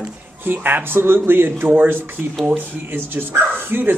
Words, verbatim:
He absolutely adores people. He is just cute as